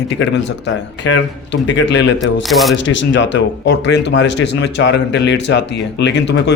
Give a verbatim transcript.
Ticket मिल सकता है। खैर तुम टिकट ले लेते हो, उसके बाद स्टेशन जाते हो और ट्रेन तुम्हारे स्टेशन में चार घंटे लेट से आती है, लेकिन तुम्हें कोई